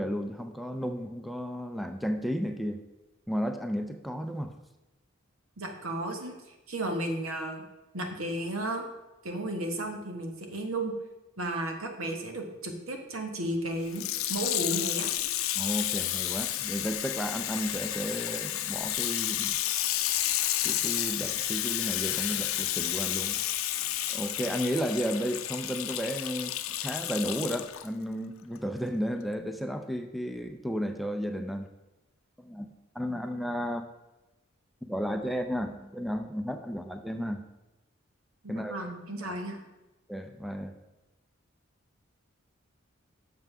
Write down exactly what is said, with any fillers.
luôn chứ không có nung, không có làm trang trí này kia. Ngoài đó anh nghĩ chắc có đúng không? Dạ có chứ. Khi mà mình ờ, nặn cái ờ, cái mô hình đấy xong thì mình sẽ nung và các bé sẽ được trực tiếp trang trí cái mẫu gốm đấy ạ. Ok, hay quá. Vậy tức tức là anh anh sẽ sẽ bỏ cái cái cái đợt cái cái này vô trong cái đợt lịch trình của anh luôn. Ok, anh nghĩ là giờ đây thông tin có vẻ khá đầy đủ rồi đó. Anh cũng tự tin để để để set up cái cái tour này cho gia đình anh. Anh anh à, gọi lại cho em ha. Cái nào mình hết anh gọi lại cho em ha. Cái nào. Vâng, em chào anh ạ. Ok, bye.